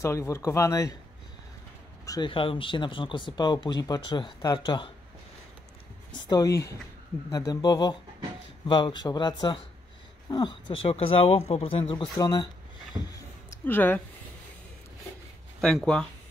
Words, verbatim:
soli workowanej. Przyjechałem, się na początku sypało, później patrzę, tarcza stoi na dębowo, wałek się obraca. No, co się okazało, po obróceniu w drugą stronę, że pękła